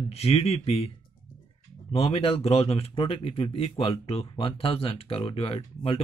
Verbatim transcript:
G D P, nominal gross domestic product, it will be equal to one thousand crore divided multiplied